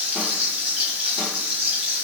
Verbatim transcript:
(no speech)